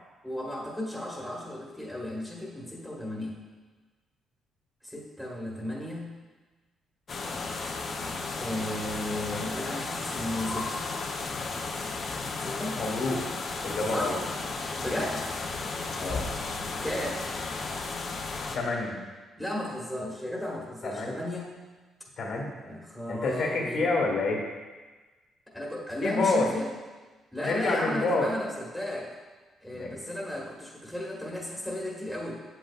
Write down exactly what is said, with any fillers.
وما اعتقدش عشرة، عشرة ده كتير قوي، يعني شاكك من ستة وتمانية، ستة ولا تمانية. مبروك يا جماعة بجد؟ اه كام؟ تمانية. لا ما تهزرش يا جدع، ما تهزرش. تمانية تمانية. انت شاكك فيها ولا ايه؟ انا كنت لا مش شاكك. لا يا عم انا مصدقك، بس انا ما كنتش متخيل ان تمانية، حاسس تمانية ده كتير قوي.